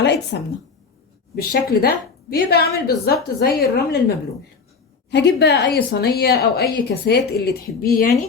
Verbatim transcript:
معلقه سمنه بالشكل ده، بيبقى عامل بالظبط زي الرمل المبلول. هجيب بقى اي صينيه او اي كاسات اللي تحبيه يعني،